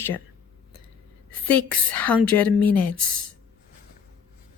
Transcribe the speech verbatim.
Six hundred minutes.